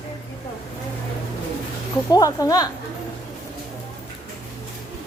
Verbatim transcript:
Kukuha ka nga.